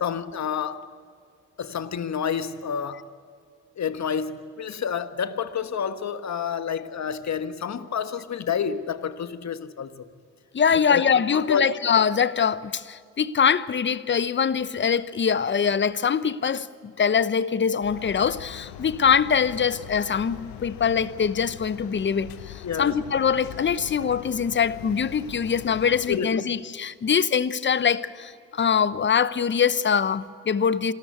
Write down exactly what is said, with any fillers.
some uh, something noise, uh, air noise will uh, that particular also uh, like uh, scaring. Some persons will die that particular situations also. Yeah, yeah, Like yeah. Due to like uh, that, uh, we can't predict. Uh, even if uh, like yeah, yeah, like some people s- tell us like it is haunted house, we can't tell. Just uh, some people like they're just going to believe it. Some yes, people were like, let's see what is inside. Due to curious nowadays, we can see these youngster like uh, have curious uh, about this